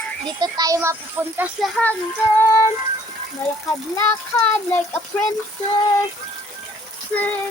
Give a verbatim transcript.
Dito tayo mapupunta sa hagdan. Malakad-lakad like a princess.